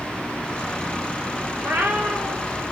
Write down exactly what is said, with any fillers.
(no speech)